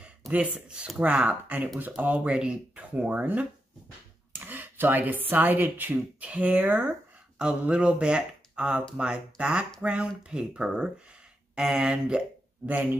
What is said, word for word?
this scrap, and it was already torn. So I decided to tear a little bit of my background paper and then